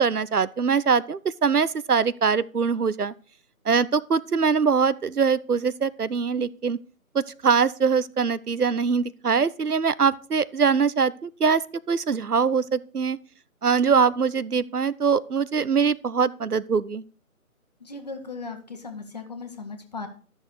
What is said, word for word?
करना चाहती हूँ। मैं चाहती हूँ कि समय से सारे कार्य पूर्ण हो जाएँ। अ, तो खुद से मैंने बहुत जो है कोशिशें करी हैं, लेकिन कुछ ख़ास जो है उसका नतीजा नहीं दिखा है। इसीलिए मैं आपसे जानना चाहती हूँ, क्या इसके कोई सुझाव हो सकते हैं अ, जो आप मुझे दे पाएँ, तो मुझे मेरी बहुत मदद होगी। जी, बिल्कुल आपकी समस्या को मैं समझ पा